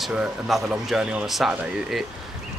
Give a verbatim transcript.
to a, another long journey on a Saturday. It, it,